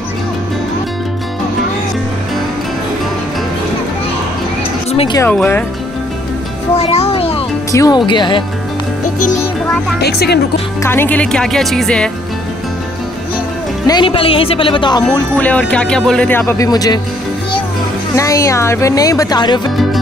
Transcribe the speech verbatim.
इसमें क्या हुआ है? फोड़ा हो गया है। क्यों हो गया है? इसलिए बहुत। एक सेकंड रुको, खाने के लिए क्या क्या चीजें हैं? नहीं नहीं पहले यहीं से पहले बताओ, अमूल कूल है और क्या क्या बोल रहे थे आप अभी मुझे? नहीं यार फिर नहीं बता रहे हो।